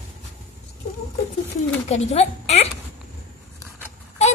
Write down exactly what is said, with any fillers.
Kalimat ah